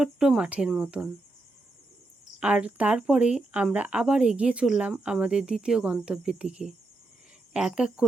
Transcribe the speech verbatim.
ছোট্ট মাঠের মতন। আর তারপরে আমরা আবার এগিয়ে চললাম আমাদের দ্বিতীয় গন্তব্যের দিকে। এক এক করে